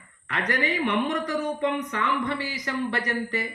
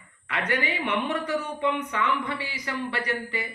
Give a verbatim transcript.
అజనే మమృత రూపం సాంభమీశం భజంతే.